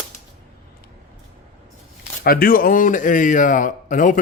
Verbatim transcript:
I do own a uh, an open